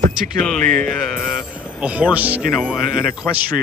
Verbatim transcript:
particularly uh, a horse, you know, an equestrian.